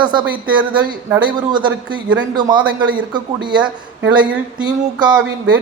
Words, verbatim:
சட்டசபை தேர்தல் நடைபெறுவதற்கு இரண்டு மாதங்கள் இருக்கக்கூடிய நிலையில் திமுகவின்